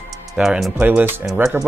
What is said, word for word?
that are in the playlist and record